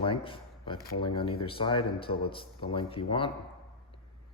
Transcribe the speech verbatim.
length by pulling on either side until it's the length you want.